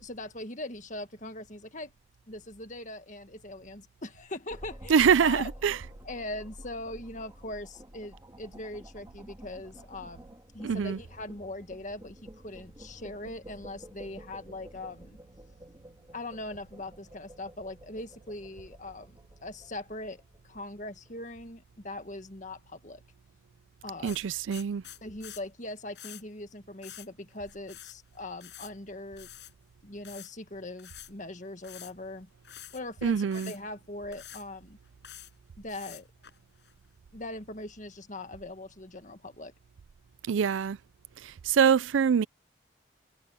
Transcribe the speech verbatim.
So that's what he did. He showed up to Congress and he's like, hey, this is the data and it's aliens. And so, you know, of course, it, it's very tricky because um, he said mm-hmm. that he had more data, but he couldn't share it unless they had like, um, I don't know enough about this kind of stuff, but like basically um, a separate Congress hearing that was not public. Uh, Interesting. So he was like, yes, I can give you this information, but because it's um, under, you know, secretive measures or whatever, whatever fancy mm-hmm. word they have for it, um, that that information is just not available to the general public. Yeah. So for me,